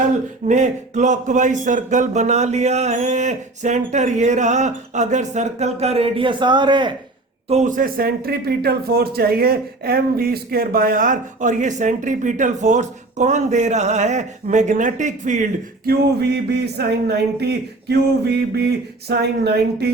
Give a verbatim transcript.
ने clockwise circle बना लिया है, सेंटर ये रहा। अगर सर्कल का रेडियस आर है तो उसे सेंट्रीपिटल फोर्स चाहिए M we square by are, और ये सेंट्रीपिटल फोर्स कौन दे रहा है? Magnetic field Q we B sign ninety, Q we B sign ninety